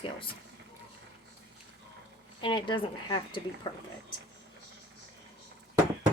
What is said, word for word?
skills. And it doesn't have to be perfect.